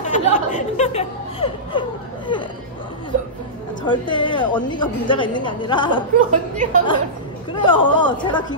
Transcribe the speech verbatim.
절대 언니가 문제가 있는 게 아니라 그 언니가 그래요. 제가